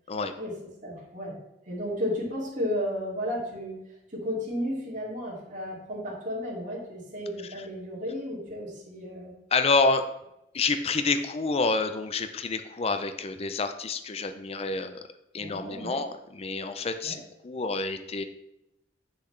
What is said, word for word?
Ouais. Oui, c'est ça, ouais et donc heu, tu penses que, heu, voilà, tu tu continues finalement à f à apprendre par toi-même, ouais? Tu essayes de t'améliorer ou tu as aussi, heu Alors, j'ai pris des cours, heu, donc j'ai pris des cours avec, heu, des artistes que j'admirais, heu, ouais, ouais, énormément, mais en fait, ces ouais. cours étaient